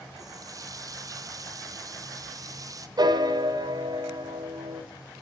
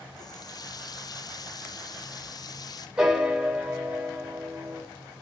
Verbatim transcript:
(no speech)